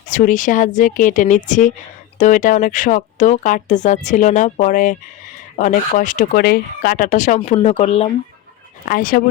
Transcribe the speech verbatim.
ছুরির সাহায্যে কেটে নিচ্ছি। তো এটা অনেক শক্ত, কাটতে চাচ্ছিল না, পরে অনেক কষ্ট করে কাটাটা সম্পূর্ণ করলাম। আয়েশা